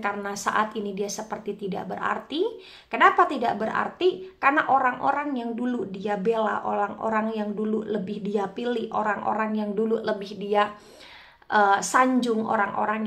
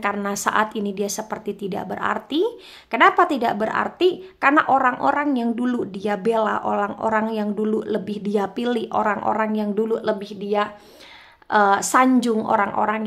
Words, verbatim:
karena saat ini dia seperti tidak berarti. Kenapa tidak berarti? Karena orang-orang yang dulu dia bela, orang-orang yang dulu lebih dia pilih, orang-orang yang dulu lebih dia uh, sanjung, orang-orang